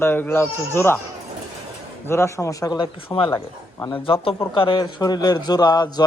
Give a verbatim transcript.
এগুলো হচ্ছে জোড়া জোড়ার সমস্যাগুলো একটু সময় লাগে, মানে যত প্রকারের শরীরের জোড়া